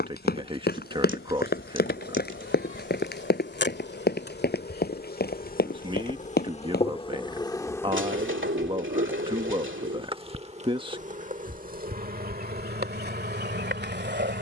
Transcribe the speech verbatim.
taking the H to turn across the finger. It's me to give up air. I love her too well for that. This